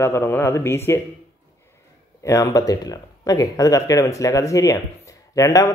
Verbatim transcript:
തുടങ്ങുന്നത് അത് B C A അമ്പത്തെട്ടിലാണ്. Okay, അത് കറക്റ്റായിട്ട് മനസ്സിലാക്കുക, അത് ശരിയാണ്. രണ്ടാമത്തെ